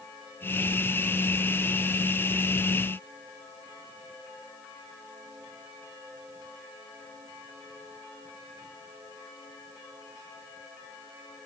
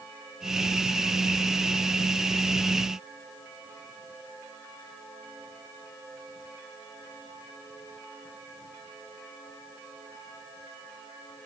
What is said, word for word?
(no speech)